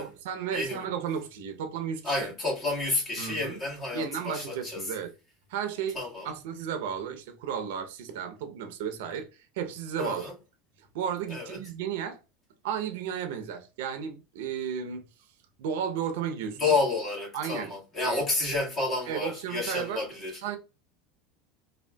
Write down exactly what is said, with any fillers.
Sen ve sen ve doksan dokuz kişi. Toplam yüz kişi. Aynen. Toplam yüz kişi Hı-hı. yeniden hayatı yeniden başlatacaksınız. Evet. Her şey tamam. aslında size bağlı. İşte kurallar, sistem, toplum yapısı vesaire. Hepsi size Hı-hı. bağlı. Bu arada gideceğiniz evet. yeni yer aynı dünyaya benzer. Yani e, doğal bir ortama gidiyorsunuz. Doğal olarak Aynen. tamam. Yani evet. oksijen falan evet, var. Yaşanılabilir. Var.